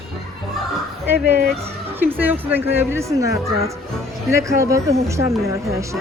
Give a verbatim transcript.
Evet. Kimse yok, zaten kayabilirsin rahat rahat. Yine kalabalıktan hoşlanmıyor arkadaşlar.